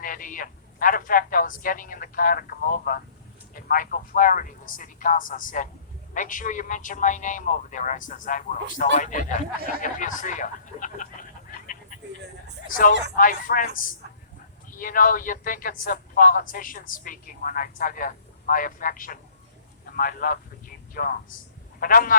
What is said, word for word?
Eddie. And matter of fact, I was getting in the car to come over, and Michael Flaherty, the city councilor, said, make sure you mention my name over there. I says, I will. So I did, if you see her. So, my friends, you know, you think it's a politician speaking when I tell you my affection and my love for Jeep Jones. But I'm not.